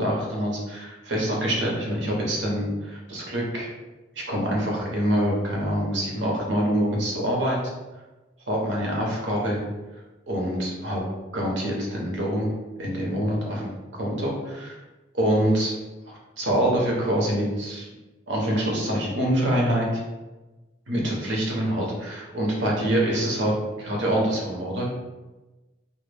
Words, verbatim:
auch damals fest noch gestellt. Ich meine, ich habe jetzt dann das Glück, ich komme einfach immer, keine Ahnung, sieben, acht, neun Uhr morgens zur Arbeit, habe meine Aufgabe und habe garantiert den Lohn in dem Monat auf dem Konto und zahle dafür quasi mit Anführungsschlusszeichen Unfreiheit, mit Verpflichtungen halt. Und bei dir ist es halt gerade andersrum, oder?